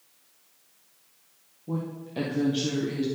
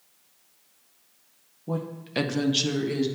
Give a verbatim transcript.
What adventure is